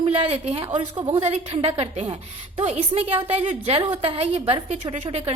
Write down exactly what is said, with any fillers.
मिला देते हैं और इसको बहुत अधिक ठंडा करते हैं। तो इसमें क्या होता है, जो जल होता है ये बर्फ के छोटे छोटे कण